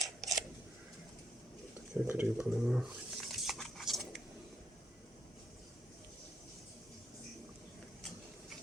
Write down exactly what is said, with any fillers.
Таке кріплення.